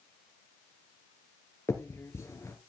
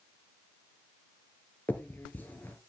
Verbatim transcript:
Thank you.